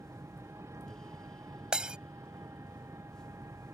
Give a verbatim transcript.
(no speech)